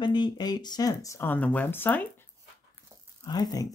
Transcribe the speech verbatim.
seventy-eight cents on the website. I think